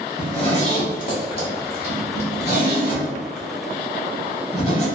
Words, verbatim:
(no speech)